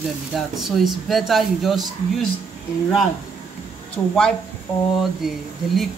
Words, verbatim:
them with that. So it's better you just use a rag to wipe all the the liquid